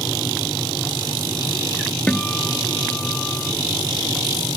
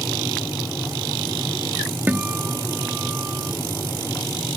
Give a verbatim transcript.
(no speech)